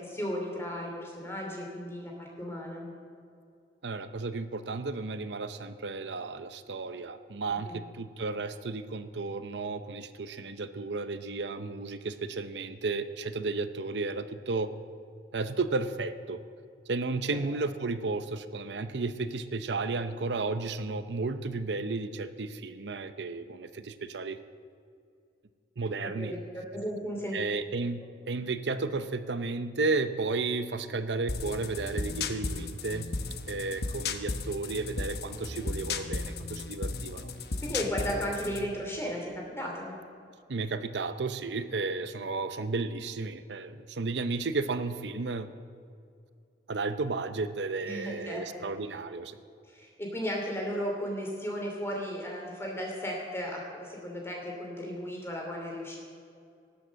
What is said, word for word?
tra i personaggi e quindi la parte umana. Allora, la cosa più importante per me rimarrà sempre la la storia, ma anche Mh. tutto il resto di contorno, come dici tu, sceneggiatura, regia, musiche specialmente, scelta degli attori, era tutto era tutto perfetto. Cioè non c'è nulla Okay. fuori posto secondo me, anche gli effetti speciali ancora oggi sono molto più belli di certi film che con effetti speciali È moderni. vero, È è in è invecchiato perfettamente e poi fa scaldare il cuore vedere le dietro di quinte, ehm, con gli attori e vedere quanto si volevano bene, quanto si divertivano. Quindi hai guardato anche dei retroscena, ti è capitato? Mi è capitato, sì, e sono son bellissimi. Ehm, son degli amici che fanno un film ad alto budget ed è Certo. straordinario, sì. E quindi anche la loro connessione fuori ehm, fuori dal set ha secondo te anche contribuito alla buona riusci